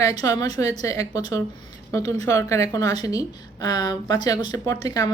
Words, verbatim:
প্রায় ছয় মাস হয়েছে, এক বছর, নতুন সরকার এখনো আসেনি। পাঁচই আগস্টের পর থেকে